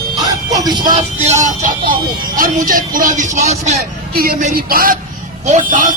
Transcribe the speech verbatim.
आपको विश्वास दिलाना चाहता हूं और मुझे पूरा विश्वास है कि ये मेरी बात वो डाक